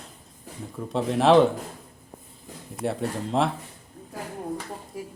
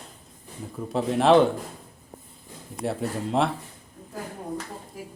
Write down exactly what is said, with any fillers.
કૃપાબેન આવે એટલે આપણે જમવા